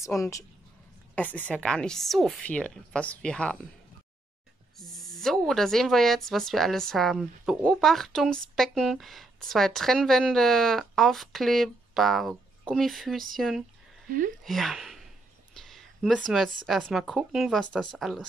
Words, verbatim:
Und es ist ja gar nicht so viel, was wir haben. So, da sehen wir jetzt, was wir alles haben. Beobachtungsbecken, zwei Trennwände, aufklebbare Gummifüßchen. Mhm. Ja, müssen wir jetzt erstmal gucken, was das alles